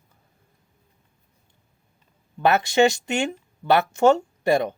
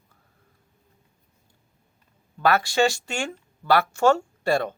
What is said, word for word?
ভাগশেষ তিন, ভাগফল তেরো।